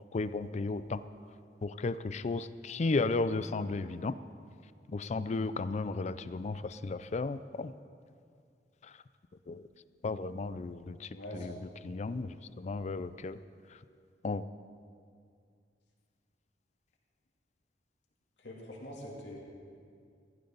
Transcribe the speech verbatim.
pourquoi ils vont payer autant pour quelque chose qui, à leurs yeux, semble évident, ou semble quand même relativement facile à faire. Bon, c'est pas vraiment le, le type de, de client, justement, vers lequel on... Ok, franchement, c'était